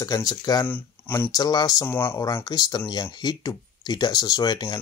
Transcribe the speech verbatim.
segan-segan mencela semua orang Kristen yang hidup tidak sesuai dengan